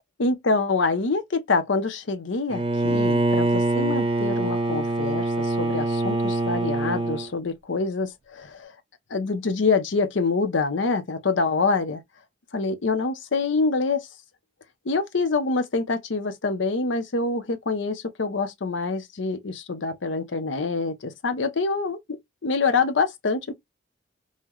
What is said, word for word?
Então, aí é que tá, quando cheguei aqui, pra você manter uma conversa sobre assuntos variados, sobre coisas, hã, do do dia a dia que muda, né, a toda hora, falei: "Eu não sei inglês". E eu fiz algumas tentativas também, mas eu reconheço que eu gosto mais de estudar pela internet, sabe. Eu tenho melhorado bastante.